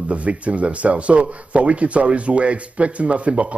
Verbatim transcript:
the victims themselves. So for Wiki Tourist, we're expecting nothing but